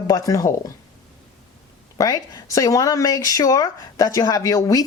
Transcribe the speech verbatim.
buttonhole, right? So you want to make sure that you have your wheat